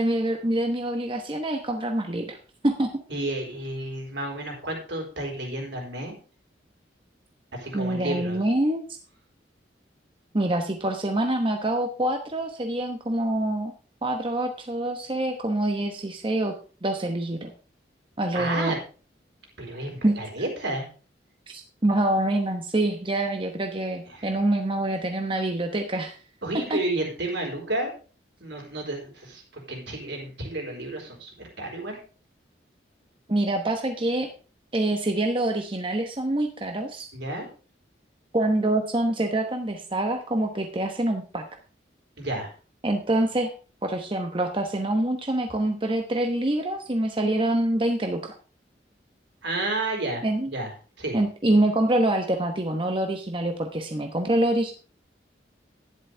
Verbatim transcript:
Mi de mis obligaciones es comprar más libros. Y, y más o menos cuánto estáis leyendo al mes, así como en Mira, al libros. mes, mira, si por semana me acabo cuatro, serían como cuatro, ocho, doce, como dieciséis o doce libros Ah, alrededor. pero es caleta. Más o menos, sí, ya yo creo que en un mes más voy a tener una biblioteca. Oye, pero y el tema Lucas, no, no te, porque en Chile, en Chile los libros son súper caros igual. Mira, pasa que eh, si bien los originales son muy caros, ¿Ya? cuando son, se tratan de sagas, como que te hacen un pack. Ya. Entonces, por ejemplo, hasta hace no mucho me compré tres libros y me salieron veinte lucas. Ah, ya, En- ya, sí. en- y me compro los alternativos, no los originales, porque si me compro los originales,